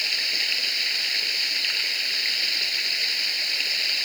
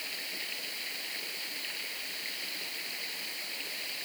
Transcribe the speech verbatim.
(no speech)